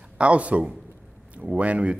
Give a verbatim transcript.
Also, when we